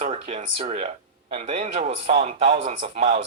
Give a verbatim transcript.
Turkey and Syria, and danger was found thousands of miles